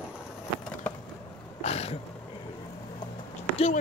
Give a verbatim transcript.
Do it.